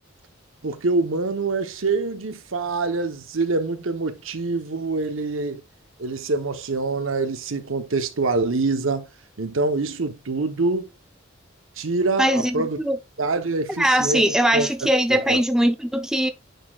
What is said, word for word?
Porque o humano é cheio de falhas, ele é muito emotivo, ele, ele se emociona, ele se contextualiza. Então, isso tudo tira Mas a isso produtividade e a é assim, eficiência. eu acho que aí depende muito do que